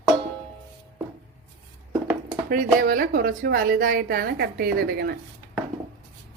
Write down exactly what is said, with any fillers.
അപ്പോൾ ഇതേപോലെ കുറച്ച് വലുതായിട്ടാണ് കട്ട് ചെയ്തെടുക്കുന്നത്.